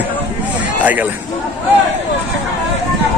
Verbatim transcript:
आइ गले